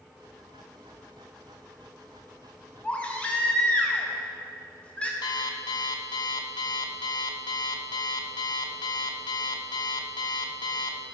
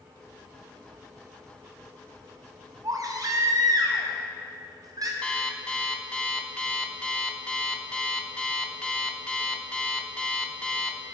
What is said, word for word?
(no speech)